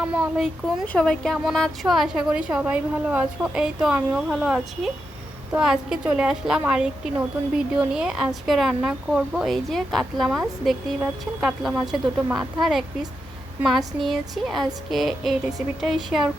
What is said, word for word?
আসসালামু আলাইকুম, সবাই কেমন আছো? আশা করি সবাই ভালো আছো। এই তো আমিও ভালো আছি। তো আজকে চলে আসলাম আর একটি নতুন ভিডিও নিয়ে। আজকে রান্না করব এই যে কাতলা মাছ, দেখতেই পাচ্ছেন কাতলা মাছের দুটো মাথা আর এক পিস মাছ নিয়েছি। আজকে এই রেসিপিটাই শেয়ার